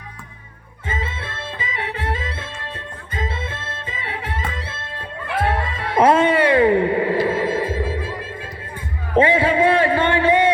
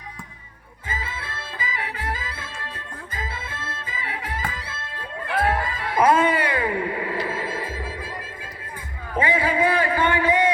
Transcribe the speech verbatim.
Out! All the way, nine.